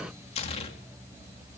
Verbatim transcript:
(no speech)